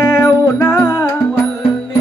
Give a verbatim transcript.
แล้วนะ